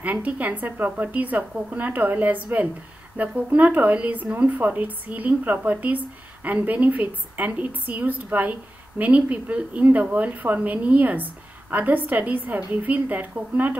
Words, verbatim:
anti-cancer properties of coconut oil as well. The coconut oil is known for its healing properties and benefits, and it's used by many people in the world for many years. Other studies have revealed that coconut